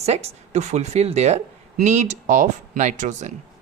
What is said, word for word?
insects to fulfill their need of nitrogen.